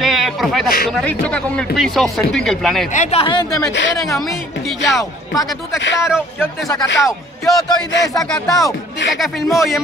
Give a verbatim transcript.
Eh, profeta, si tu nariz choca con el piso, se extingue el planeta. Esta gente me tienen a mí guillao. Para que tú estés claro, yo estoy desacatado. Yo estoy desacatado. Dice que filmó y en